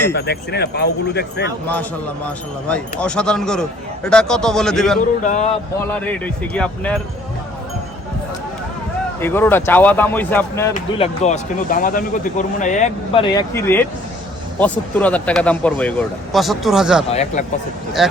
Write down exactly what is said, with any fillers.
দেখছেন না পাওগুলো দেখছেন মাশাআল্লাহ মাশাআল্লাহ ভাই অসাধারণ গরু এটা কত বলে দিবেন গরুটা বলা রেট হইছে কি আপনার এই গরুটা চাওয়া দাম হইছে আপনার দুই লাখ দশ কিন্তু দামাদামি করতে করব না একবারে একই রেট পঁচাত্তর হাজার টাকা দাম পড়বে এই গরুটা পঁচাত্তর হাজার এক লাখ পঁচাত্তর